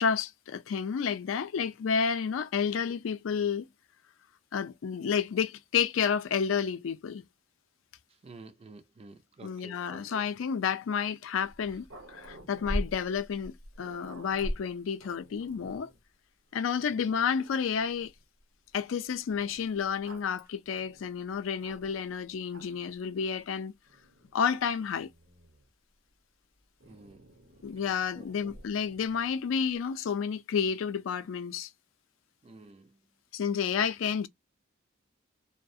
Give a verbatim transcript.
trust thing like that, like where you know elderly people, uh, like they take care of elderly people. Mm, mm, mm. Okay, Yeah, so okay. I think that might happen, that might develop in uh, by twenty thirty more. And also demand for A I ethicists, machine learning architects, and you know renewable energy engineers will be at an all-time high. Mm. Yeah, they like they might be you know so many creative departments, Mm. since A I can